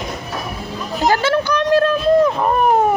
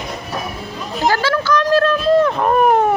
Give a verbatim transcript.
Ang ganda ng camera mo. Oh.